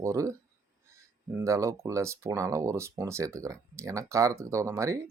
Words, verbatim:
ஒரு இந்த அளவுக்குள்ள ஸ்பூனால் ஒரு ஸ்பூன் சேர்த்துக்கிறேன். ஏன்னா காரத்துக்கு தகுந்த மாதிரி